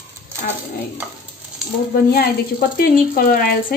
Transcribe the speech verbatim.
बहुत बढ़िया है। देखियो कते निक कलर आयल छै।